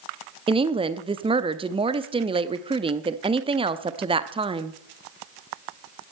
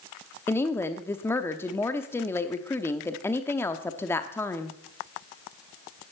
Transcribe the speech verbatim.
In England, this murder did more to stimulate recruiting than anything else up to that time.